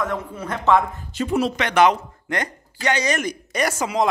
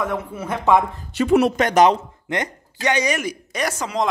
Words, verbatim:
fazer um, um reparo, tipo no pedal, né? Que aí ele, essa mola